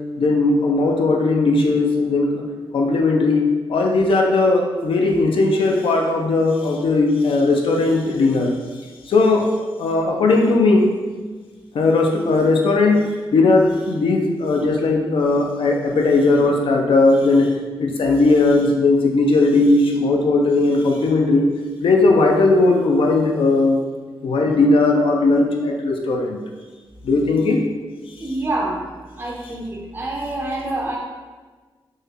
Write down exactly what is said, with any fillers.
then mouth-watering dishes, then complimentary. All these are the very essential part of the of the uh, restaurant dinner. So, uh, according to me, uh, rest- uh, restaurant dinner, these uh, just like uh, a- appetizer or starter, then its ambience, then signature dish, mouth-watering and complimentary plays a vital role while uh, while dinner or lunch at restaurant. Do you think it? Yeah, I think it. I had a,